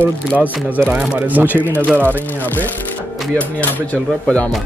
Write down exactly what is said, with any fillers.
गिलास नज़र आए हमारे, मूछें भी नज़र आ रही हैं यहाँ पे। अभी अपने यहाँ पे चल रहा है पजामा।